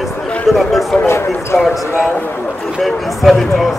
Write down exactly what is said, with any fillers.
You're going to make some of these bags now. You maybe sell it us.